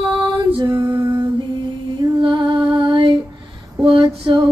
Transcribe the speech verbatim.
dawn's early light, what so